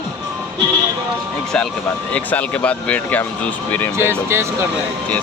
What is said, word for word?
एक साल के बाद एक साल के बाद बैठ के हम जूस पी रहे हैं। चेस, चेस कर रहे हैं।